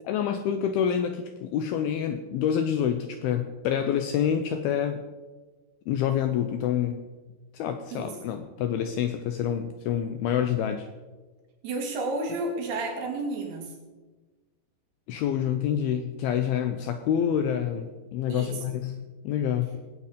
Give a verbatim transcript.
É, não, mas pelo que eu tô lendo aqui, tipo, o Shonen é doze a dezoito, tipo, é pré-adolescente até um jovem adulto, então, sei lá, sei lá, Isso. não, da adolescência até ser um, ser um maior de idade. E o shoujo já é pra meninas. Shoujo, entendi. Que aí já é Sakura, um negócio Isso. mais legal.